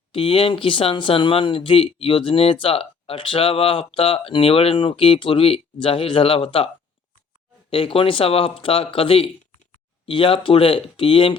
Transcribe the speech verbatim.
P M किसान सन्मान निधी योजनेचा अठरावा हप्ता निवडणुकीपूर्वी जाहीर झाला होता. एकोणिसावा हप्ता कधी? यापुढे पी एम